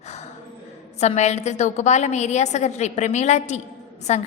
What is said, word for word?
സമ്മേളനത്തിൽ തൂക്കുപാലം area secretary Prameela T